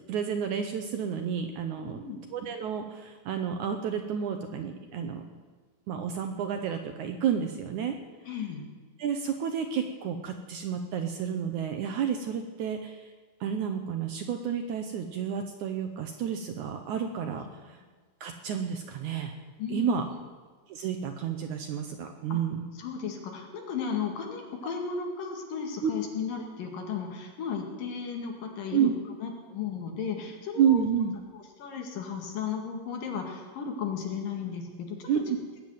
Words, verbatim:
プレゼンの練習するのに、あの、遠出の、あの、アウトレットモールとかに、あの、まあ、お散歩がてらというか行くんですよね。で、そこで結構買ってしまったりするので、やはりそれって、あれなのかな、仕事に対する重圧というか、ストレスがあるから買っちゃうんですかね。うん。今、気づいた感じがしますが。うあ、ん。そうですか。なんかね、あの、お金お買い物がストレス解消になるっていう方も、まあ、一定の方いるうん。かなと思うので、それうんも一つうん。のストレス発散の方法ではあるかもしれないんですけど、ちょっうん。と違って